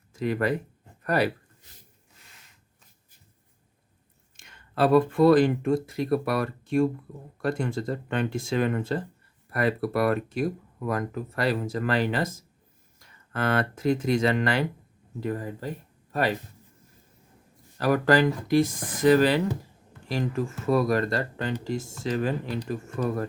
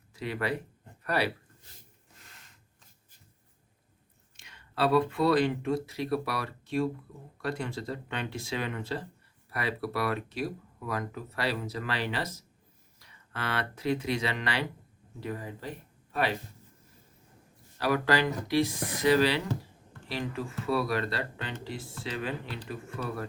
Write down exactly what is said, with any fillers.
Three by five. अब four into three को power cube कति हुन्छ त ट्वेन्टी सेभेन हुन्छ, फाइभ को power cube one two five हुन्छ, माइनस थ्री थ्री जा नाइन डिवाइड बाई फाइभ। अब ट्वेन्टी सेभेन इन्टु फोर गर्दा ट्वेन्टी सेभेन इन्टु फोर